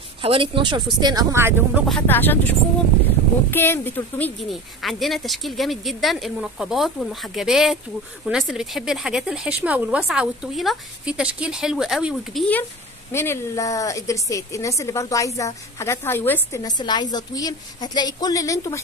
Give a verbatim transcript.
حوالي اتناشر فستان اهم قاعدهم لكم حتى عشان تشوفوهم، وبكام؟ ب تلتمية جنيه. عندنا تشكيل جامد جدا، المنقبات والمحجبات والناس اللي بتحب الحاجات الحشمه والواسعه والطويله، في تشكيل حلو قوي وكبير من الدرسات. الناس اللي برضو عايزه حاجات هاي ويست، الناس اللي عايزه طويل، هتلاقي كل اللي انتم